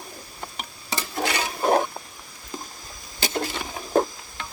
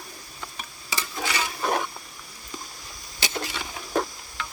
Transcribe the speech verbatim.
(no speech)